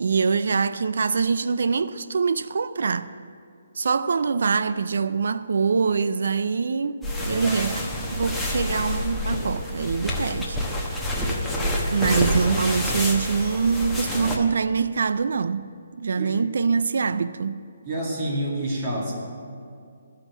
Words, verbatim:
E eu já aqui em casa a gente não tem nem costume de comprar. Só quando vai pedir alguma coisa, aí eu vou pegar uma torta e ele pede. Mas normalmente a gente não costuma comprar em mercado, não. Já nem tem esse hábito. E assim, o Nishasa?